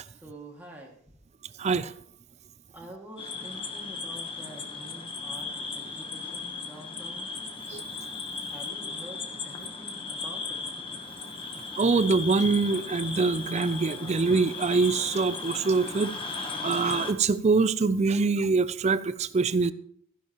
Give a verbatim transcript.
So, hi. Hi. I was thinking about that new art exhibition downtown. Have you heard anything about it? Oh, the one at the Grand Ga- Gallery. I saw a poster of it. Uh, it's supposed to be abstract expressionism.